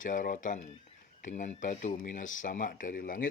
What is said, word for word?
jarotan dengan batu minas sama dari langit